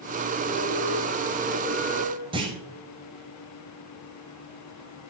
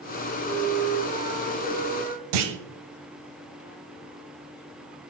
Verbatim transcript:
(no speech)